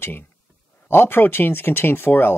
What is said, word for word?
protein. All proteins contain four elements.